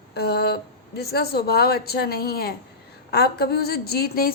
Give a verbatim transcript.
जिसका स्वभाव अच्छा नहीं है, आप कभी उसे जीत नहीं